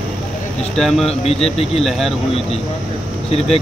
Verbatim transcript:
जिस time BJP की लहर हुई थी, सिर्फ एक